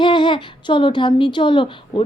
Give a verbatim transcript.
হ্যাঁ হ্যাঁ চলো ঠাম্মি চলো,